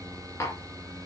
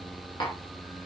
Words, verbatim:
(no speech)